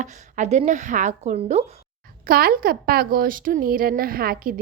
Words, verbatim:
ಅದನ್ನು ಹಾಕ್ಕೊಂಡು ಕಾಲು ಕಪ್ಪಾಗುವಷ್ಟು ನೀರನ್ನು ಹಾಕಿದ್ದೀನಿ.